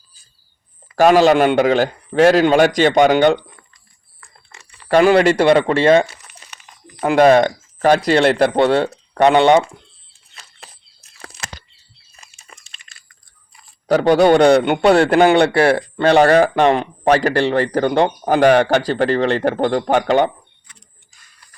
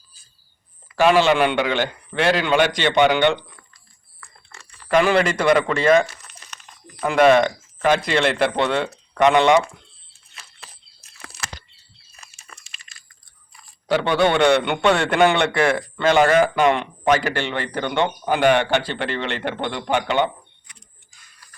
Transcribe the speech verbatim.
காணலாம் நண்பர்களே. வேரின் வளர்ச்சியை பாருங்கள். கணு வெடித்து வரக்கூடிய அந்த காட்சிகளை தற்போது காணலாம். தற்போது ஒரு முப்பது தினங்களுக்கு மேலாக நாம் பாக்கெட்டில் வைத்திருந்தோம். அந்த காட்சி பதிவுகளை தற்போது பார்க்கலாம்.